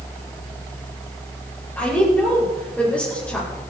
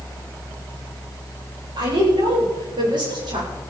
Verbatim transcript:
I didn't know the business chart.